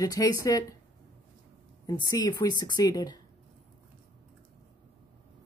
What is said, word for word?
To taste it and see if we succeeded.